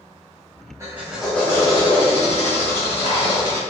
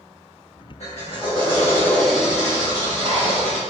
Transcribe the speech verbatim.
(no speech)